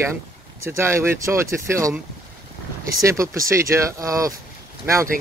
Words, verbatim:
Today we're trying to film a simple procedure of mounting